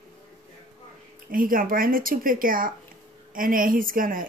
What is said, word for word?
And he's going to bring the toothpick out. And then he's going to